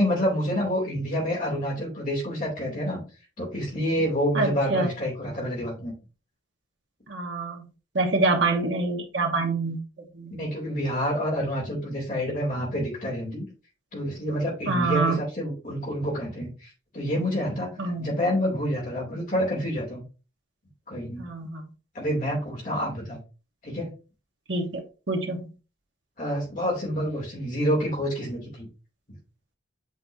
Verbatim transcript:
मतलब मुझे ना वो इंडिया में अरुणाचल प्रदेश को भी शायद कहते हैं ना, तो इसलिए वो मुझे बार अच्छा। बार स्ट्राइक हो रहा था मेरे दिमाग में। हाँ, वैसे जापान नहीं, जापान नहीं, क्योंकि बिहार और अरुणाचल प्रदेश साइड में वहां पे दिखता है हिंदी, तो इसलिए मतलब इंडिया के हाँ। हिसाब से उनको उनको कहते हैं। तो ये मुझे आता, हाँ। जापान में भूल जाता था, मतलब थोड़ा कंफ्यूज जाता हूँ। कोई नहीं। हाँ। हाँ। अभी मैं पूछता हूँ, आप बताओ। ठीक है। ठीक है, पूछो। अ, बहुत सिंपल क्वेश्चन, जीरो की खोज किसने की थी?